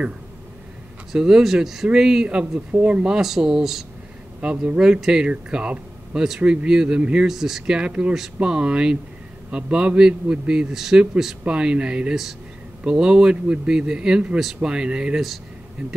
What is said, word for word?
So those are three of the four muscles of the rotator cuff. Let's review them. Here's the scapular spine. Above it would be the supraspinatus. Below it would be the infraspinatus. And